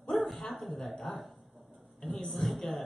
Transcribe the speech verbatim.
whatever happened to that guy? And he's like, uh,